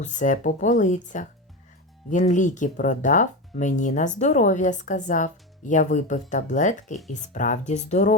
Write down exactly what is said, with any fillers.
Усе по полицях. Він ліки продав, мені на здоров'я сказав. Я випив таблетки і справді здоровий.